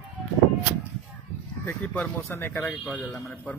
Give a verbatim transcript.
देखी प्रमोशन एकरा के कहल जाला, माने